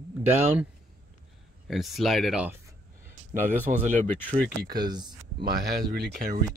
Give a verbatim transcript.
down and slide it off. Now this one's a little bit tricky because my hands really can't reach